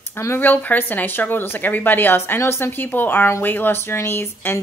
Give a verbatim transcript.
I'm a real person. I struggle just like everybody else. I know some people are on weight loss journeys and